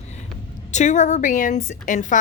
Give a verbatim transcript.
two rubber bands and five